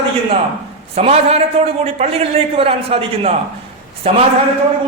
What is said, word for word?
സാധിക്കുന്ന, സമാധാനത്തോടു കൂടി പള്ളികളിലേക്ക് വരാൻ സാധിക്കുന്ന, സമാധാനത്തോടു